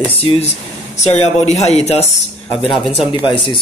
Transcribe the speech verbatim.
issues. Sorry about the hiatus. I've been having some device issues.